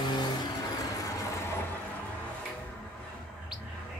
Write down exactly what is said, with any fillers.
(no speech)